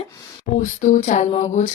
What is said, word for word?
পোস্ত, চালমগজ,